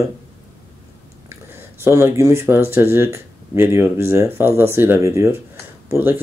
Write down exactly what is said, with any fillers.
Sonra gümüş parçacık veriyor bize. Fazlasıyla veriyor. Buradaki